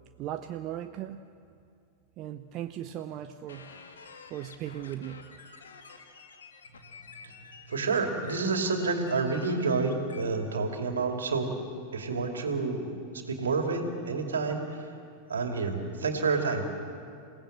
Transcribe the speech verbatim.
Latin America, and thank you so much for for speaking with me. For sure, this is a subject I really enjoy uh, talking about. So if you want to speak more of it anytime, I'm here. Thanks for your time.